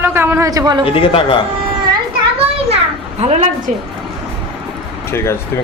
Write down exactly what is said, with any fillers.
কেমন হয়েছে বলো? এদিকে তাকা। আমি খাবই না। ভালো লাগছে? ঠিক আছে তুমি